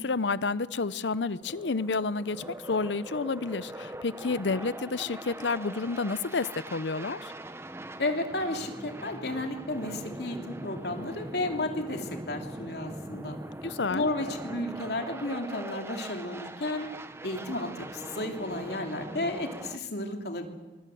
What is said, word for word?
süre madende çalışanlar için yeni bir alana geçmek zorlayıcı olabilir. Peki devlet ya da şirketler bu durumda nasıl destek oluyorlar? Devletler ve şirketler genellikle mesleki eğitim programları ve maddi destekler sunuyor aslında. Güzel. Norveç gibi ülkelerde bu yöntemler başarılı olurken eğitim altyapısı zayıf olan yerlerde etkisi sınırlı kalabilir.